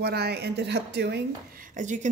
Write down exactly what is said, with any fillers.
What I ended up doing, as you can